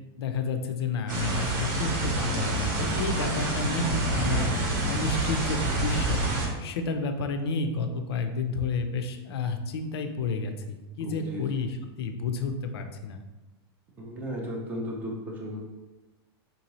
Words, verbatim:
দেখা যাচ্ছে যে না এই ব্যাপারটা নিয়ে অনিশ্চিত সেটার ব্যাপারে নিয়েই গত কয়েকদিন ধরে বেশ আহ, চিন্তায় পড়ে গেছি। কি যে জি, করি জি। সত্যি বুঝে উঠতে পারছি না। হুম, না এটা অত্যন্ত দুঃখজনক।